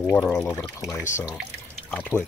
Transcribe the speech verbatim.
water all over the place, so I'll put